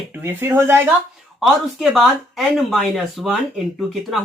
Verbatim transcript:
to ए फिर हो जाएगा और उसके बाद n माइनस वन इंटू कितना